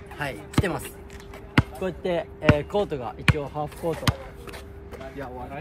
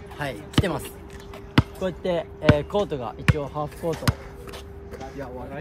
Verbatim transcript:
はい、来てます。こうやって、えー、コートが一応ハーフコート。いや、笑い